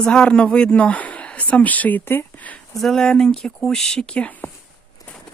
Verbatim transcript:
Гарно видно самшити, зелененькі кущики.